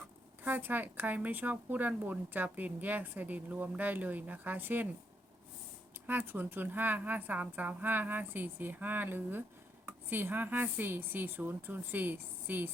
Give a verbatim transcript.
ถ้าใครไม่ชอบคู่ด้านบนจะเปลี่ยนแยกใส่เด่นรวมได้เลยนะคะเช่นห้าศูนย์ ศูนย์ ห้า ห้า สาม สาม ห้า ห้า สี่ สี่ ห้าหรือสี่ ห้า ห้า สี่ สี่ ศูนย์ ศูนย์ สี่ สี่